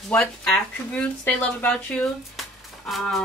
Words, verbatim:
what attributes they love about you. Um,